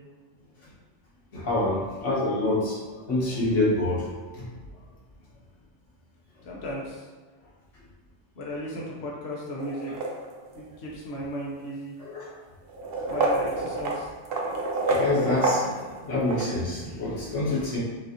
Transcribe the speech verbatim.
How? That's a lot. Don't you get bored? Sometimes when I listen to podcasts or music, it keeps my mind busy while I exercise. Yes, that's that makes sense. But don't you think